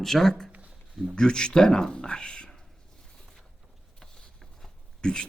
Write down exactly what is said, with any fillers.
Ancak güçten anlar. Güçten.